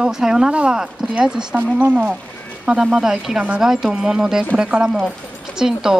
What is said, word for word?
さよならはとりあえずしたものの、まだまだ息が長いと思うので、これからもきちんと